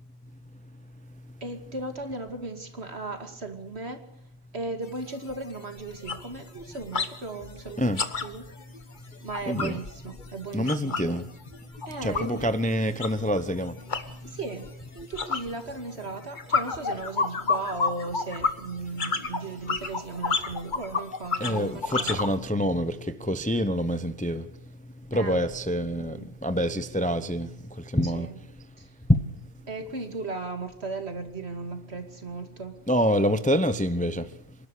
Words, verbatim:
E te lo tagliano proprio siccome a, a salume. E del bollicino tu lo prendi e lo mangi così. Come un salume, proprio un salume. Mm. Ma è Oddio. buonissimo, è buonissimo. Non mi sentivo. Eh, cioè, proprio carne, carne salata si chiama? Sì, tutti la carne salata. Cioè, non so se è una cosa di qua o se in giro dell'Italia si chiama in altro modo, però non qua. Eh, forse c'è un altro nome, perché così non l'ho mai sentito. Però eh. può essere... Vabbè, esisterà, sì, in qualche sì. modo. E quindi tu la mortadella, per dire, non l'apprezzi molto? No, la mortadella sì, invece.